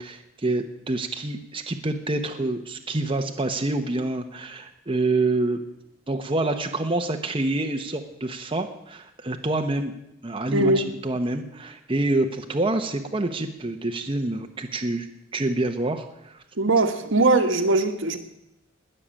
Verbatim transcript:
que- de ce qui, ce qui peut être, euh, ce qui va se passer, ou bien euh, donc voilà, tu commences à créer une sorte de fin euh, toi-même, euh, à l'imaginer Mhm. toi-même. Et euh, pour toi, c'est quoi le type de film que tu, tu aimes bien voir? Bof, moi, je m'ajoute,